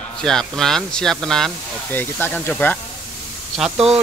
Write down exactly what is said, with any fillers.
Siap tenan, siap tenan. Oke, kita akan coba. Satu